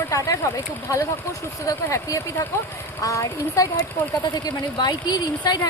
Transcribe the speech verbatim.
Tata, সবাই খুব ভালো থাকো, সুস্থ থাকো, হ্যাপি হ্যাপি থাকো। আর ইনসাইড হাট কলকাতা থেকে, মানে বাইকির ইনসাইড